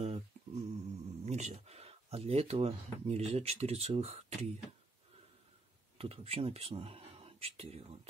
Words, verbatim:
нельзя. А для этого нельзя четыре целых три. Тут вообще написано четыре. Вот.